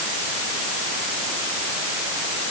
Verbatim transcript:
(no speech)